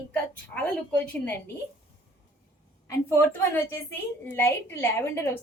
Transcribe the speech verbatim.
ఇంకా చాలా లుక్ వచ్చిందండి. అండ్ ఫోర్త్ వన్ వచ్చేసి లైట్ లావెండర్